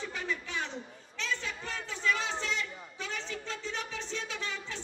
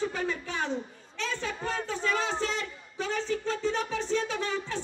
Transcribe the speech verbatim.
supermercado. Ese puente se va a hacer con el cincuenta y dos por ciento que usted